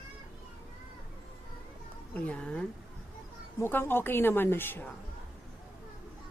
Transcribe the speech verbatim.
Ayan. Mukhang okay naman na siya.